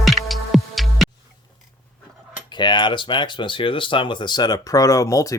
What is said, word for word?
Catus Maximus here, this time with a set of Proto Multi